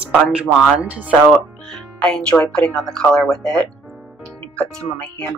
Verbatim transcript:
sponge wand, so I enjoy putting on the color with it. I'm going to put some on my hand